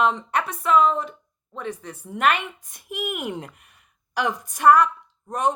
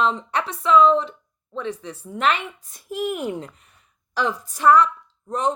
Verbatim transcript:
Um, episode, what is this? nineteen of Top Rope